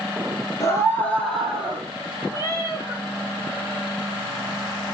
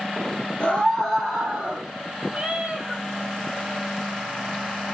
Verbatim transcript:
(no speech)